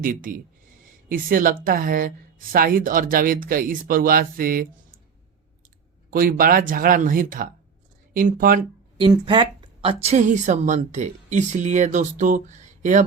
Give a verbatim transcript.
देती। इससे लगता है शाहिद और जावेद का इस परिवार से कोई बड़ा झगड़ा नहीं था, इनफैक्ट अच्छे ही संबंध थे। इसलिए दोस्तों यह